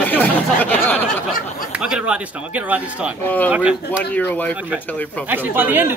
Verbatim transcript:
I'll get it right this time. I'll get it right this time. Oh, okay. We're one year away from okay. a teleprompter. Actually, by the end of